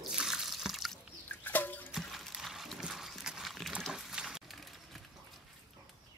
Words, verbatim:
(no speech)